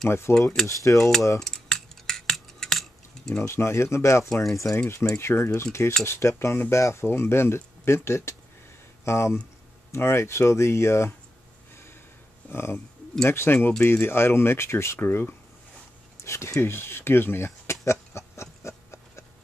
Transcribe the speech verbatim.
My float is still, uh, you know, it's not hitting the baffle or anything. Just make sure, just in case I stepped on the baffle and bend it, bent it. Um, Alright, so the uh, uh, next thing will be the idle mixture screw. Excuse, excuse me.